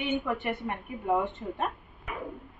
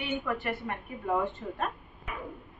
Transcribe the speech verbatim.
దీనికి వచ్చేసి మనకి బ్లౌజ్ చూద్దాం.